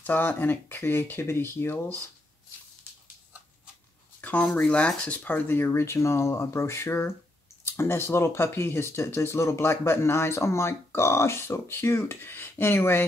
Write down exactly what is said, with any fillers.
Thought and creativity heals. Calm, relax is part of the original uh, brochure. And this little puppy, his, his little black button eyes. Oh my gosh, so cute. Anyway,